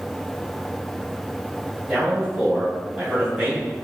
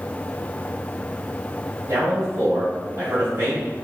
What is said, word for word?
Down on the floor, I heard a faint